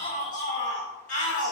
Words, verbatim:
(no speech)